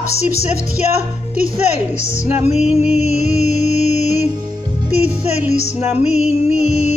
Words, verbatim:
Άψη ψευτιά, τι θέλεις να μείνει, τι θέλεις να μείνει.